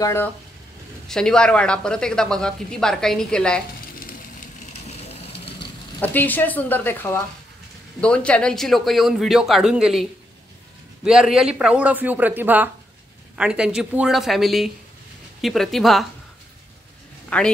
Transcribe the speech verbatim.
गाणं शनिवारवाडा परत एकदा बघा, किती बारकाईनी केलाय, अतिशय सुंदर देखावा. दोन चॅनलची लोक येऊन व्हिडिओ काढून गेली. We are really proud of you प्रतिभा आणि त्यांची पूर्ण फॅमिली. ही प्रतिभा